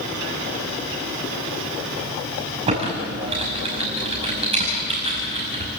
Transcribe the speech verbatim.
(no speech)